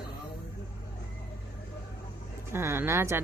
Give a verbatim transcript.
อ่าน่าจะ